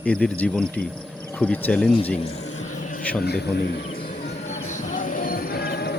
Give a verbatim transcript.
এদের জীবনটি খুবই চ্যালেঞ্জিং, সন্দেহ নেই।